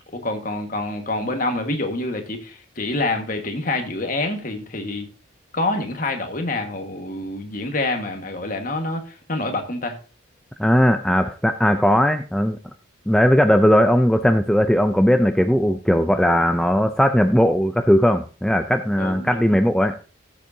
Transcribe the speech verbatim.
Ủa còn còn còn còn bên ông là ví dụ như là chỉ chỉ làm về triển khai dự án thì thì có những thay đổi nào diễn ra mà mà gọi là nó nó nó nổi bật không ta? À, à, dạ- à có ấy. Ờ, Đấy, với cả đợt vừa rồi ông có xem hình sự thì ông có biết là cái vụ kiểu gọi là nó sát nhập bộ các thứ không? Đấy là cắt ờ, cắt đi mấy bộ ấy.